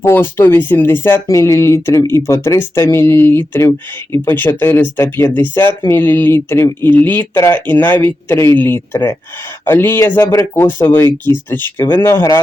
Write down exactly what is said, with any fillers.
по сто вісімдесят мілілітрів, і по триста мілілітрів, і по чотириста п'ятдесят мілілітрів, і літра, і навіть три літри. Олія з абрикосової кісточки, виноград